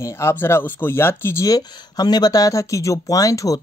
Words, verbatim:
आप जरा उसको याद कीजिए। हमने बताया था कि जो पॉइंट होता